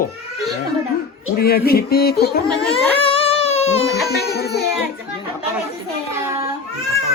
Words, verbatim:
우리 그냥 귀 삑 할까? 아빠가 주세요. 아빠가 주세요.